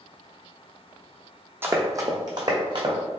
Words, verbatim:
(no speech)